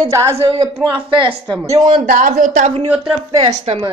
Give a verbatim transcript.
Eu ia pra uma festa, mano. Eu andava, eu tava em outra festa, mano.